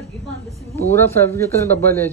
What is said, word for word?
पूरा फैब्रिक का डब्बा ले